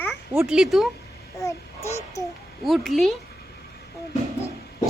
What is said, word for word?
उठली तू उठली